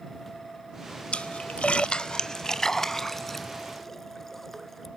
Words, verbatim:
(no speech)